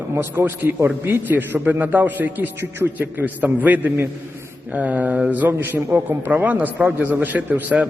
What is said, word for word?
московській орбіті, щоб надавши якісь чуть-чуть якісь там видимі е, зовнішнім оком права, насправді залишити все